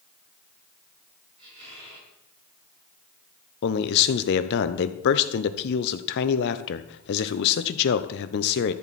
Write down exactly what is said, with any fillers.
Only as soon as they have done, they burst into peals of tiny laughter, as if it was such a joke to have been serious.